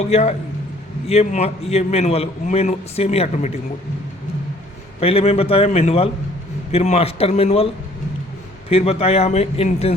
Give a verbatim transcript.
हो गया ये ये manual menu semi automatic mode. पहले मैं बताया मैनुअल, फिर मास्टर मैनुअल, फिर बताया हमें इंटेंस